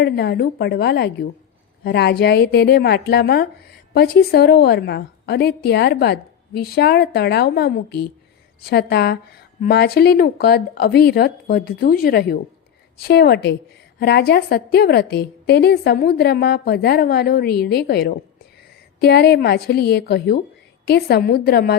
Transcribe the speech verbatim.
નાનું પડવા લાગ્યું. રાજાએ તેને માટલામાં, પછી સરોવરમાં અને ત્યારબાદ વિશાળ તળાવમાં મૂકી, છતાં માછલીનું કદ અવિરત વધતું જ રહ્યું. છેવટે રાજા સત્યવ્રતે તેને સમુદ્રમાં પધારવાનો નિર્ણય કર્યો. ત્યારે માછલીએ કહ્યું કે સમુદ્રમાં